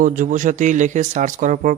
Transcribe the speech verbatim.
তো যুবসাথী লিখে সার্চ করার পর